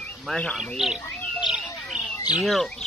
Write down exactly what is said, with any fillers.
买啥没有？牛。